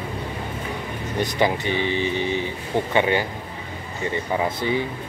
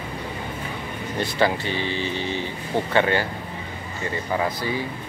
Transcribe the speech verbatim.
Ini sedang dipugar ya, direparasi.